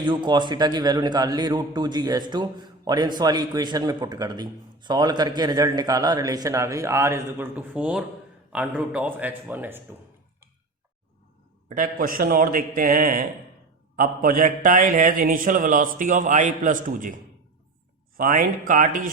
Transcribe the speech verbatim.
You cos theta की value निकाल ली root two G S to और इंस वाली इक्वेशन में पुट कर दी, सॉल्व करके रिजल्ट निकाला, रिलेशन आ गई are is equal to four under root of H one H two. बेटा क्वेश्चन और देखते हैं। A projectile has initial velocity of I plus two J, find Cartesian